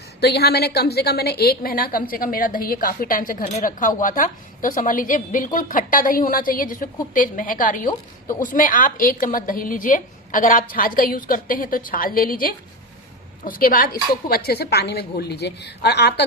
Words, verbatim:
तो यहाँ मैंने कम से कम मैंने एक महीना कम से कम मेरा दही ये काफी टाइम से घर में रखा हुआ था। तो समझ लीजिए बिल्कुल खट्टा दही होना चाहिए जिसमें खूब तेज महक आ रही हो। तो उसमें आप एक चम्मच दही लीजिए। अगर आप छाछ का यूज करते हैं तो छाछ ले लीजिए। उसके बाद इसको खूब अच्छे से पानी में घोल लीजिए और आपका